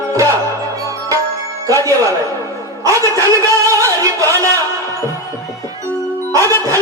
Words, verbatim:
का देवाला अग धनगारी बाना अग